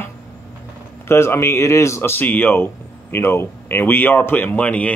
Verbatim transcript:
Because, I mean, it is a C E O, you know, and we are putting money in.